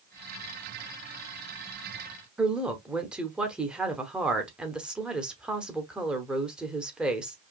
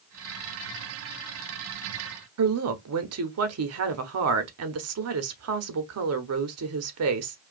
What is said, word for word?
Her look went to what he had of a heart, and the slightest possible color rose to his face.